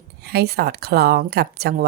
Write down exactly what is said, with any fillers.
ให้สอดคล้องกับจังหวะ